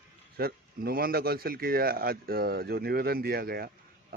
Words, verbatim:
sir, नुमाइंदा council के आज जो निवेदन दिया गया